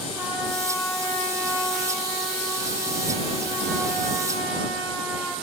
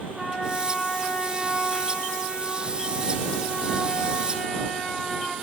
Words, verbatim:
(no speech)